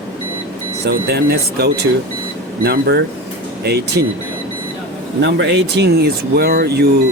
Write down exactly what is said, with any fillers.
So then let's go to number eighteen. Number eighteen is where you